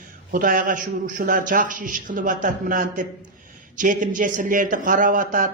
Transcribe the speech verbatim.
Kudayga şükür uşular jakşı iş kılıp atat mınan dep, jetim jesirlerdi karap atat.